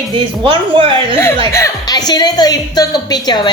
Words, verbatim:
this one word. And like, I actually took a picture of it.